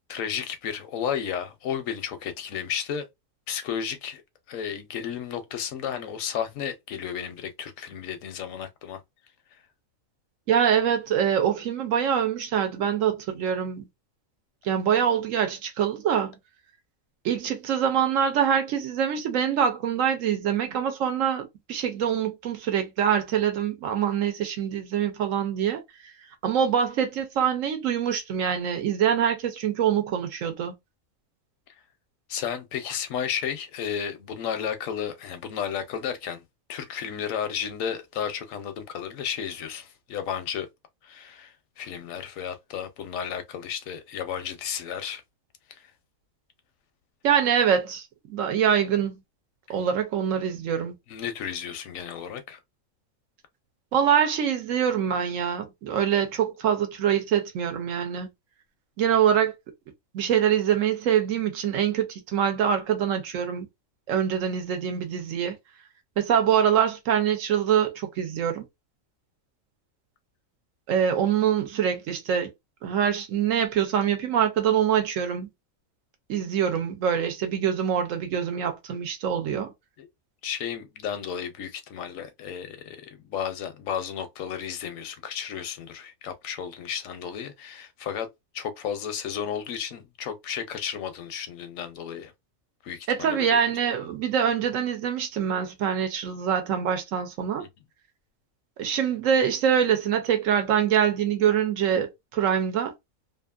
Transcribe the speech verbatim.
trajik bir olay ya. O beni çok etkilemişti. Psikolojik e, gerilim noktasında hani o sahne geliyor benim direkt Türk filmi dediğin zaman aklıma. Ya evet, e, o filmi bayağı övmüşlerdi. Ben de hatırlıyorum. Yani bayağı oldu gerçi çıkalı da. İlk çıktığı zamanlarda herkes izlemişti. Benim de aklımdaydı izlemek ama sonra bir şekilde unuttum sürekli. Erteledim. Aman neyse şimdi izlemeyeyim falan diye. Ama o bahsettiğin sahneyi duymuştum yani. İzleyen herkes çünkü onu konuşuyordu. Sen peki Simay şey e, bununla alakalı yani bununla alakalı derken Türk filmleri haricinde daha çok anladığım kadarıyla şey izliyorsun. Yabancı filmler veyahut da bununla alakalı işte yabancı diziler. Yani evet, da yaygın olarak onları izliyorum. Ne tür izliyorsun genel olarak? Vallahi her şeyi izliyorum ben ya. Öyle çok fazla tür ayırt etmiyorum yani. Genel olarak bir şeyler izlemeyi sevdiğim için en kötü ihtimalde arkadan açıyorum önceden izlediğim bir diziyi. Mesela bu aralar Supernatural'ı çok izliyorum. Ee, onun sürekli işte her ne yapıyorsam yapayım arkadan onu açıyorum. İzliyorum böyle işte bir gözüm orada bir gözüm yaptığım işte oluyor. Şeyden dolayı büyük ihtimalle e, bazen bazı noktaları izlemiyorsun, kaçırıyorsundur yapmış olduğun işten dolayı. Fakat çok fazla sezon olduğu için çok bir şey kaçırmadığını düşündüğünden dolayı büyük E ihtimalle tabii böyle oluyor. yani bir de önceden izlemiştim ben Supernatural'ı zaten baştan Hı sona. hı. Şimdi de işte öylesine tekrardan geldiğini görünce Prime'da